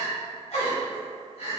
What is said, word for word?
(no speech)